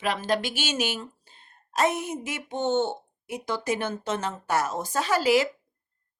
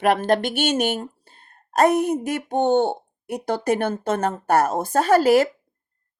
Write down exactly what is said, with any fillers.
from the beginning, ay hindi po ito tinunto ng tao. Sa halip,